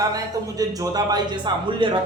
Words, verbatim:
है तो मुझे जोधाबाई जैसा अमूल्य